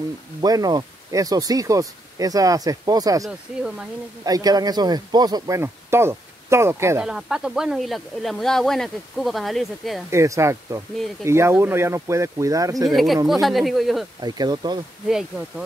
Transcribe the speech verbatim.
bueno, esos hijos, esas esposas. Los hijos, imagínense. Ahí quedan esos esposos, bueno, todo, todo queda. Hasta los zapatos buenos y la, la mudada buena que ocupa para salir se queda. Exacto. Mire, y ya uno ya no puede cuidarse de uno mismo. Mire qué cosa les digo yo. Ahí quedó todo. Sí, ahí quedó todo.